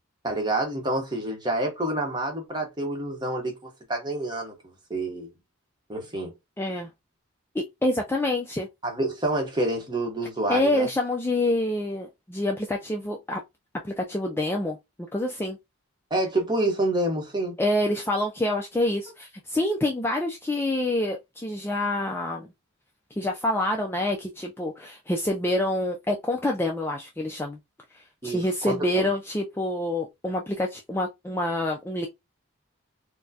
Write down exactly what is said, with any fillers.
Tá ligado? Então, ou seja, ele já é programado pra ter uma ilusão ali que você tá ganhando, que você. Enfim. É. E exatamente. A versão é diferente do, do usuário, É, eles né? chamam de, de aplicativo, a- aplicativo demo, uma coisa assim. É tipo isso, um demo, sim. É, eles falam que eu acho que é isso. Sim, tem vários que, que já que já falaram, né? Que tipo receberam é conta demo, eu acho que eles chamam. Que Isso, conta demo. receberam tipo uma aplicativo, uma, uma um link.